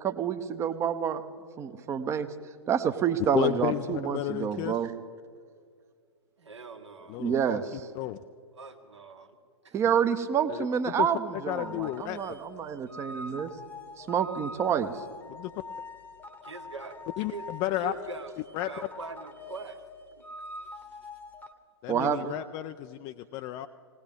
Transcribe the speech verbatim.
a couple weeks ago, Baba, from from Banks. That's a freestyle I dropped two months ago, bro. Hell no. Yes. Fuck no. He already smoked him in the album. They gotta do it. I'm not. I'm not entertaining this. Smoked him twice. What the fuck? He made a better album. He rap better. That well, nigga rap better because he make a better album.